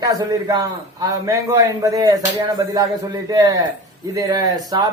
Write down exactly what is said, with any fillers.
சொல்லியிருக்கான் மேங்கோ என்பதே சரியான பதிலாக சொல்லிட்டு இது